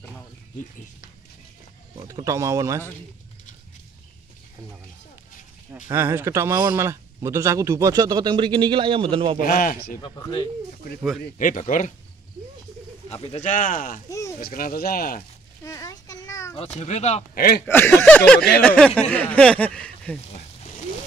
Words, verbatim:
Ketok mawon Mas. Hah, wis ketok mawon malah. Mboten saku du pojok teko teng mriki niki lak ya mboten apa-apa. Nah, eh Bagor. Apik to, Cah? Wis kenal to, Cah? Heeh, wis kenal. Ora jebre to? Eh, oke lho.